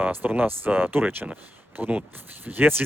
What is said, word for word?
сторона з Туреччини. Ну, є